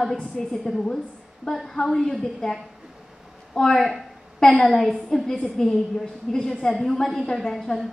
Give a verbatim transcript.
have explicit rules, but how will you detect or penalize implicit behaviors? Because you said human intervention